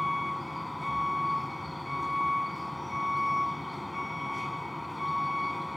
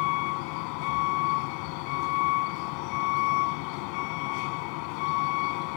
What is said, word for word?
(no speech)